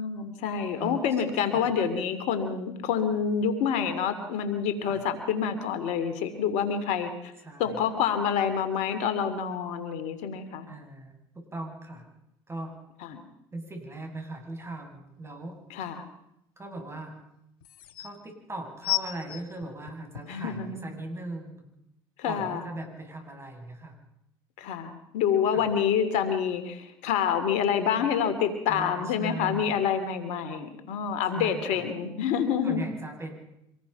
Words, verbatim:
อืม ใช่ โอ้ เป็นเหมือนกัน เพราะว่าเดี๋ยวนี้คน คนยุคใหม่เนาะ มันหยิบโทรศัพท์ขึ้นมาก่อนเลย เช็กดูว่ามีใครใชส่งข้อ่ ความอะไรมาไหมตอนเรานอน ไรงี้ ใช่ไหมคะ? อา ถูกต้องค่ะ ก็ค่ะ เป็นสิ่งแรกเลยค่ะที่ทำ แล้ว ค่ะ ก็แบบว่าเข้า TikTok เข้าอะไร ก็คือแบบว่าอาจจะไถสักนิดหนึ่ง คก่่อนที่จะะ แบบไปทำอะไร อย่างเงี้ยค่ะ ค่ะ ดูว่าค่วันะ นี้จะมีข่าว มีอะไรบ้างให้เราติดตอา าม ใช่ใชไหมคะ? มี่ อะไรใหม่ ๆ อ้อ อัปใช่เดต ค่ะ trend ส่วนใหญ่จะเป็น